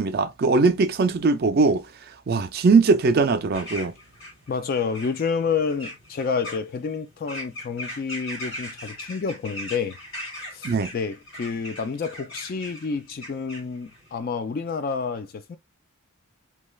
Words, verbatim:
입니다. 그 올림픽 선수들 보고 와 진짜 대단하더라고요. 맞아요. 요즘은 제가 이제 배드민턴 경기를 좀 자주 챙겨 보는데, 네, 네, 그 남자 복식이 지금 아마 우리나라 이제